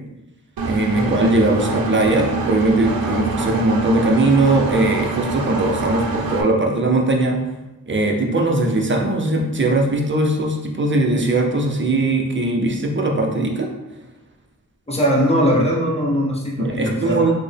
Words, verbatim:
en el cual llegamos a la playa. Obviamente tuvimos que hacer un montón de camino, eh, justo cuando bajamos por toda la parte de la montaña, eh, tipo nos deslizamos. No sé si habrás visto estos tipos de desiertos así que viste por la parte de Ica. O sea, no, la verdad no, no, no estoy Es como, familiarizado.